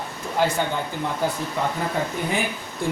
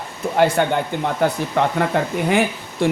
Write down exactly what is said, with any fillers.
तो ऐसा गायत्री माता से प्रार्थना करते हैं तो